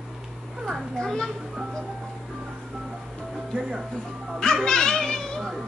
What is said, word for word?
Come on, come on.